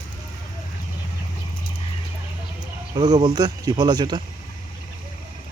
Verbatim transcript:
বলতে কি ফল আছে এটা?